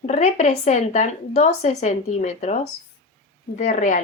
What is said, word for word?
representan doce centímetros de realidad.